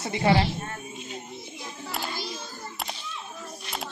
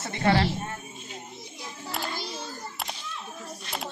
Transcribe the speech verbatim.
दिखा रहा है।